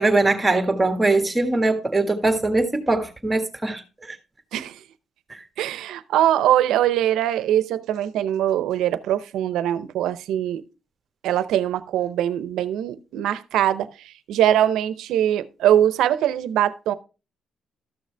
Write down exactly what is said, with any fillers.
Aí vai na cara e comprar um corretivo, né? Eu, eu tô passando esse pó que fica mais claro. Ó, olhe- olheira, isso eu também tenho uma olheira profunda, né? Um pouco assim, ela tem uma cor bem, bem marcada. Geralmente, eu sabe aqueles batom?